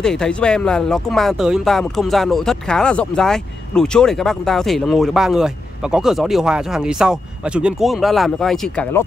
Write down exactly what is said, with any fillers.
Có thể thấy giúp em là nó cũng mang tới chúng ta một không gian nội thất khá là rộng rãi, đủ chỗ để các bác chúng ta có thể là ngồi được ba người và có cửa gió điều hòa cho hàng ghế sau. Và chủ nhân cũ cũng đã làm cho các anh chị cả cái lót